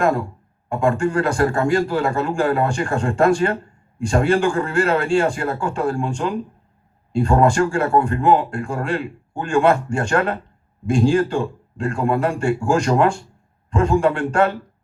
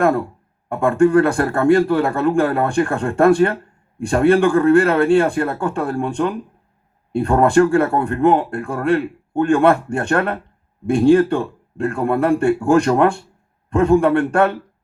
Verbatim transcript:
a partir del acercamiento de la columna de La Valleja a su estancia, y sabiendo que Rivera venía hacia la costa del Monzón, información que la confirmó el coronel Julio Mas de Ayala, bisnieto del comandante Goyo Mas, fue fundamental